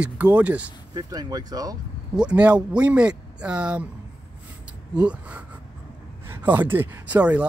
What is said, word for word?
He's gorgeous. fifteen weeks old. Now, we met... Um, oh, dear. Sorry, love.